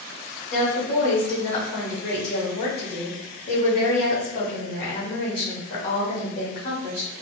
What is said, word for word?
Now if the boys did not find a great deal of work to do, they were very outspoken in their admiration for all that had been accomplished.